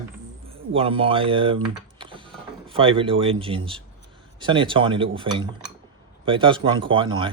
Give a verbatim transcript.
one of my um, favourite little engines. It's only a tiny little thing, but it does run quite nice.